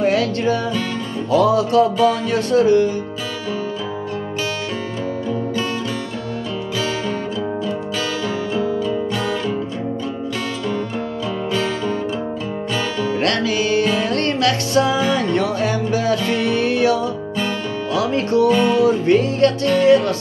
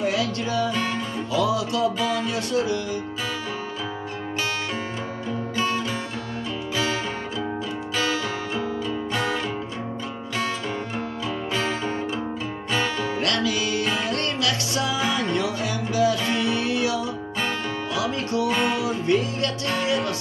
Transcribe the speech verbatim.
Egyre halkabban gyöszörök, reméli megszánja emberfia, amikor véget ér a